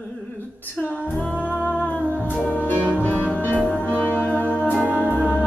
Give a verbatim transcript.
time.